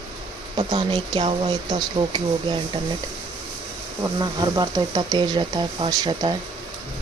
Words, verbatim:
पता नहीं क्या हुआ, इतना स्लो क्यों हो गया इंटरनेट, वरना हर बार तो इतना तेज़ रहता है, फास्ट रहता है।